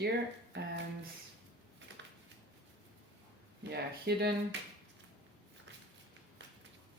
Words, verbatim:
here, and yeah, hidden